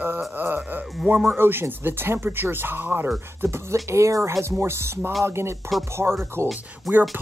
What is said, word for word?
uh, uh, warmer oceans, the temperature's hotter, the, the air has more smog in it per particles. We are